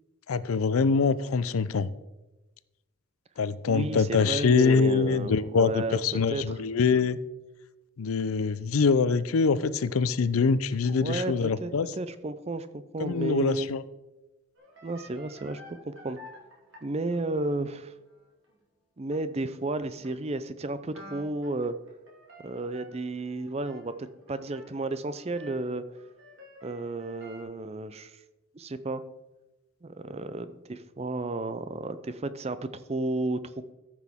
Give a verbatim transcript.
Elle peut vraiment prendre son temps. Tu as le temps de Oui, c'est vrai, mais t'attacher, heu, de voir des bah, personnages peut-être évoluer, de vivre avec eux. En fait, c'est comme si de une, tu vivais les ouais, choses à leur peut-être, place, peut-être, je comprends, je comprends, comme une mais relation. non, c'est vrai, c'est vrai, je peux comprendre. Mais heu, mais des fois, les séries, elles s'étirent un peu trop, heu heu, il y a des voilà, on va peut-être pas directement à l'essentiel, heu heu, je sais pas. Heu, des fois des fois, c'est un peu trop trop